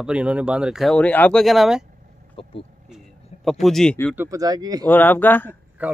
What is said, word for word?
यहाँ पर इन्होंने बांध रखा है। और आपका क्या नाम है? पप्पू। पप्पू जी यूट्यूब पर जाएगी। और आपका?